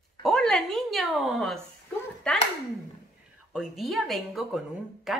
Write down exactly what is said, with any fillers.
Hola niños, ¿cómo están? Hoy día vengo con un cambio.